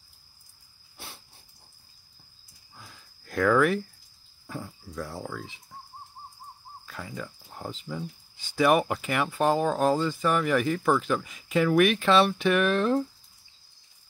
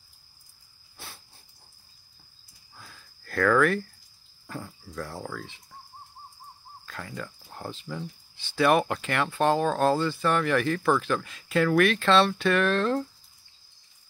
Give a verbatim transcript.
Harry, Valerie's kind of husband, still a camp follower all this time. Yeah, he perks up. Can we come too?